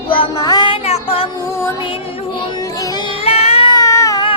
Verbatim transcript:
وما نقموا منهم إلا